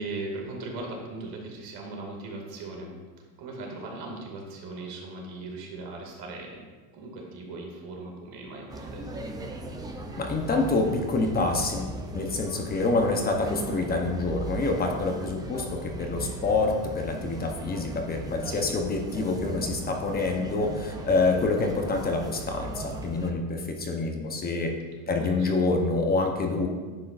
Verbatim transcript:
E per quanto riguarda appunto già che ci siamo, la motivazione, come fai a trovare la motivazione insomma di riuscire a restare comunque attivo e in forma come mindset? Ma intanto piccoli passi, nel senso che Roma non è stata costruita in un giorno. Io parto dal presupposto che per lo sport, per l'attività fisica, per qualsiasi obiettivo che uno si sta ponendo, eh, quello che è importante è la costanza, quindi non il perfezionismo. Se perdi un giorno o anche du-